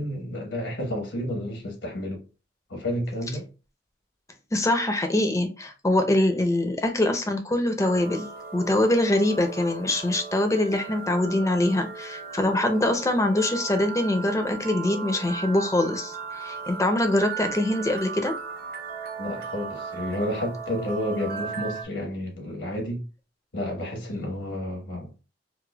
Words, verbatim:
ده, ده احنا كمصريين ما نقدرش نستحمله. هو فعلا الكلام ده. صح حقيقي. هو ال الأكل أصلًا كُلّه توابل، وتوابل غريبة كمان، مش مش التوابل اللي إحنا متعودين عليها، فلو حد أصلًا ما عندوش استعداد إنه يجرّب أكل جديد مش هيحبه خالص. أنت عمرك جرّبت أكل هندي قبل كده؟ لا خالص، يعني ولا حتى اللي هو بيعملوه في مصر يعني العادي. لا بحس ان هو